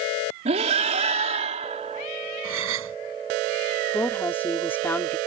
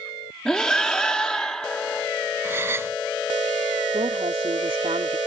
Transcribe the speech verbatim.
Fort Halsey was founded